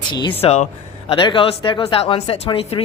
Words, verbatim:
So uh, there goes, there goes that one, set twenty-three.